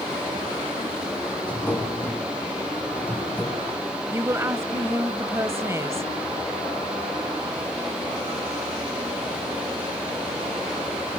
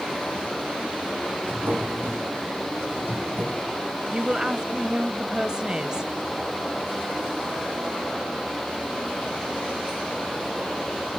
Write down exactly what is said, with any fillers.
You will ask me who the person is.